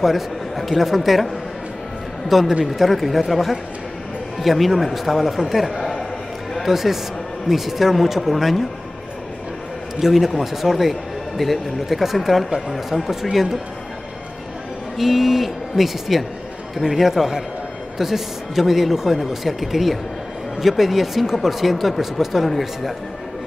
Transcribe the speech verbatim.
Juárez, aquí en la frontera, donde me invitaron a que viniera a trabajar y a mí no me gustaba la frontera. Entonces me insistieron mucho por un año. Yo vine como asesor de, de la Biblioteca Central para cuando la estaban construyendo y me insistían que me viniera a trabajar. Entonces yo me di el lujo de negociar qué quería. Yo pedí el cinco por ciento del presupuesto de la universidad.